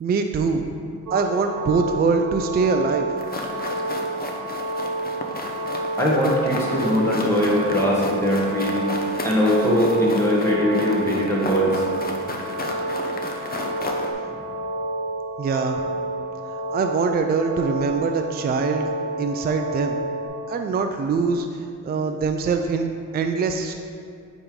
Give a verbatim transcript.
Me too. I want both worlds to stay alive. I want kids to know the joy of grass in their field and also enjoy creativity in digital worlds. Yeah, I want adults to remember the child inside them and not lose uh, themselves in endless